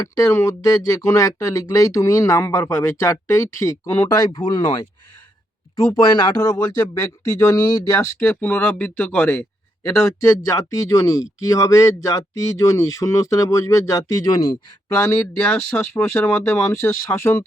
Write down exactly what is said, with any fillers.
চারটের মধ্যে যে কোনো একটা লিখলেই তুমি নাম্বার পাবে, চারটেই ঠিক, কোনোটাই ভুল নয়। টু পয়েন্ট আঠারো বলছে ব্যক্তিজনী ড্যাশকে পুনরাবৃত্ত করে, এটা হচ্ছে জাতিজনী। কি হবে? জাতিজনী, শূন্যস্থানে বসবে জাতিজনী। প্রাণীর ড্যাশ শ্বাস প্রশ্বাসের মাধ্যমে মানুষের শাসন